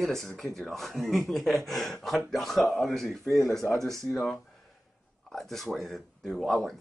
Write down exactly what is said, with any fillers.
fearless as a kid, you know. Mm. Yeah, honestly, fearless. I just, you know, I just wanted to do what I wanted